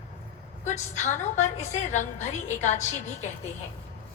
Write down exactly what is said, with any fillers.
कुछ स्थानों पर इसे रंगभरी एकादशी भी कहते हैं।